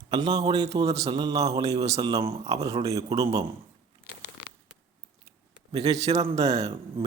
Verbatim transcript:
அல்லாஹுடைய தூதர் ஸல்லல்லாஹு அலைஹி வஸல்லம் அவர்களுடைய குடும்பம் மிகச்சிறந்த